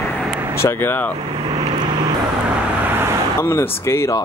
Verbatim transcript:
Check it out. I'm gonna skate off